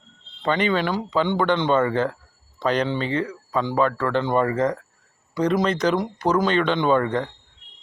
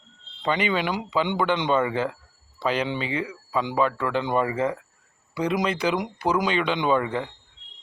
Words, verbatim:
பணிவெனும் பண்புடன் வாழ்க, பயன்மிகு பண்பாட்டுடன் வாழ்க, பெருமை தரும் பொறுமையுடன் வாழ்க,